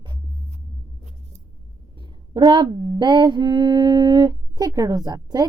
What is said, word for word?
Rabbehu. Tekrar uzattık.